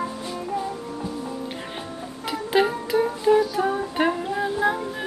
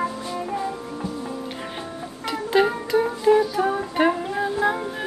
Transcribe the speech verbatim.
(no speech)